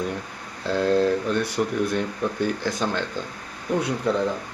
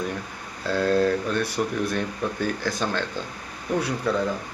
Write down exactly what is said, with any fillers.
É, fazer esse sorteiozinho para ter essa meta. Tamo junto, galera.